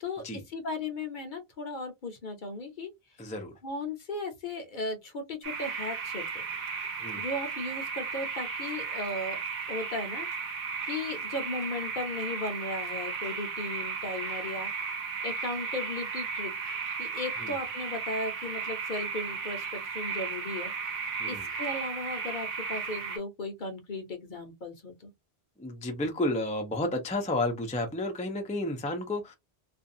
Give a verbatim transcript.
तो जी, इसी बारे में मैं ना थोड़ा और पूछना चाहूँगी कि ज़रूर। कौन से ऐसे अ, छोटे-छोटे हैक्स होते हैं, हुँ, जो आप यूज़ करते हो ताकि अ, होता है ना कि जब मोमेंटम नहीं बन रहा है, कोई रूटीन, टाइमर या अकाउंटेबिलिटी ट्रिक कि एक तो हुँ, आपने बताया कि मतलब सेल्फ इंट्रोस्पेक्शन ज़रूरी है। हुँ। इसके अलावा अगर आपके पास एक दो कोई कंक्रीट एग्ज़ाम्पल्स हो तो? जी, बिल्कुल अ, बहुत अच्छा सवाल पूछा आपने और कहीं न कहीं इंसान को